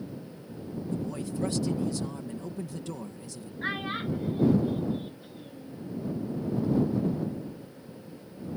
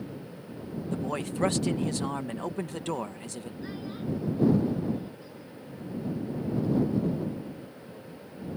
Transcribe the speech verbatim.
The boy thrust in his arm and opened the door as if it...